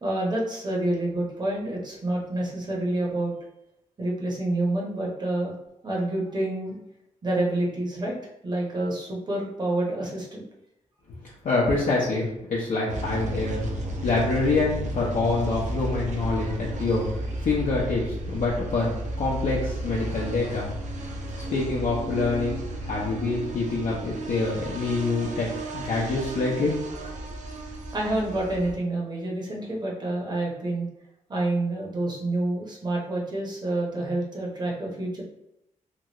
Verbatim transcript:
Uh, that's a really good point. It's not necessarily about replacing human, but uh, arguing their abilities, right? Like a super powered assistant. Uh, precisely, it's like having a librarian for all of human knowledge at your fingertips, but for complex medical data. Speaking of learning, have you been keeping up with the new tech gadgets lately? I haven't got anything uh, major recently, but uh, I've been eyeing uh, those new smartwatches, uh, the health uh, tracker future.